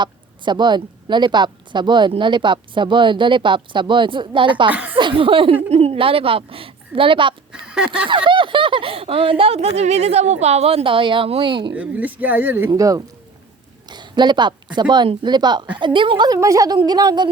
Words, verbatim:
sabon, lollipop, sabon, lollipop, sabon, lollipop, sabon, lollipop, sabon, lollipop, lollipop. Oh, dapat kasi bilisan mo pa ako, tawaya mo eh. Bilis ka yun eh. Go. Lollipop, sabon, lollipop. Di mo kasi masyadong ginagawa.